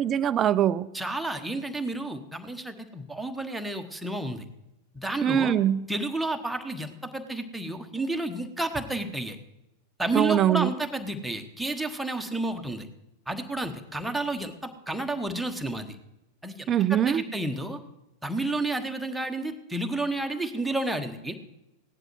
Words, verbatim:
నిజంగా బాగోవు. చాలా. ఏంటంటే మీరు గమనించినట్టయితే 'బాహుబలి' అనే ఒక సినిమా ఉంది. దాంట్లో హ్మ్. తెలుగులో ఆ పాటలు ఎంత పెద్ద హిట్ అయ్యాయో, హిందీలో ఇంకా పెద్ద హిట్ అయ్యాయి. తమిళ్‌లో కూడా అవునవును. అంతే పెద్ద హిట్ అయ్యాయి. 'కేజీఎఫ్' అనే ఒక సినిమా ఒకటుంది. అది కూడా అంతే. కన్నడలో ఎంత కన్నడ ఒరిజినల్ సినిమా అది. అది ఎంత హుహు. పెద్ద హిట్ అయిందో, తమిళ్‌లోని అదే విధంగా ఆడింది, తెలుగులోని ఆడింది, హిందీలోని ఆడింది. ఎ